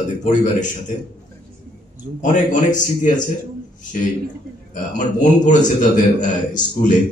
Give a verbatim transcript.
তাদের পরিবারের সাথে অনেক অনেক স্মৃতি আছে। সেই আমার বোন পড়েছে তাদের স্কুলে।